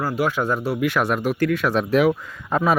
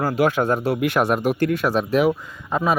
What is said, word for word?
দশ হাজার দাও, বিশ হাজার দাও, তিরিশ হাজার দাও, আপনারা